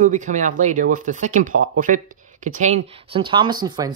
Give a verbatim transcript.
will be coming out later with the second part, with it contain Saint Thomas and Friends